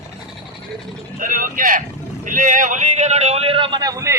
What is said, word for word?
ಸರಿ ಓಕೆ. ಇಲ್ಲಿ ಹುಲಿ ಇದೆ ನೋಡಿ, ಹುಲಿ ಇರೋ ಮನೆ ಹುಲಿ.